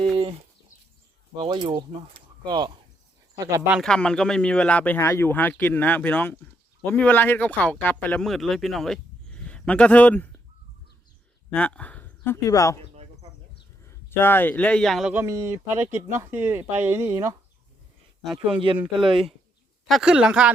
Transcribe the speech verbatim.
บอกว่าอยู่เนาะก็ถ้ากลับบ้านค่ำมันก็ไม่มีเวลาไปหาอยู่หากินนะพี่น้องผมมีเวลาเฮ็ดกับข้าวกลับไปแล้วมืดเลยพี่น้องเอ้ยมันก็เทินนะพี่เบาใช่และอีกอย่างเราก็มีภารกิจเนาะที่ไปนี่เนาะช่วงเย็นก็เลยถ้าขึ้นหลังคา